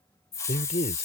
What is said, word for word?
There it is.